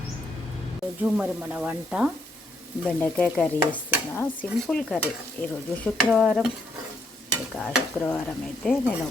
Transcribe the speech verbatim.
రోజు మరి మన వంట బెండకాయ కర్రీ చేస్తున్నా. Simple curry. ఈరోజు శుక్రవారం. ఇక శుక్రవారం అయితే నేను